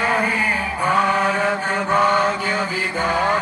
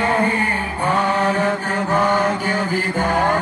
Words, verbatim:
भारत भाग्य विधाता